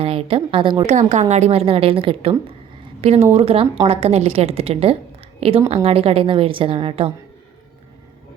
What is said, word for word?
ായിട്ട് അതും കൂടി നമുക്ക് അങ്ങാടി മരുന്ന് കടയിൽ നിന്ന് കിട്ടും. പിന്നെ നൂറ് ഗ്രാം ഉണക്ക നെല്ലിക്ക എടുത്തിട്ടുണ്ട്. ഇതും അങ്ങാടി കടയിൽ നിന്ന് മേടിച്ചതാണ് കേട്ടോ.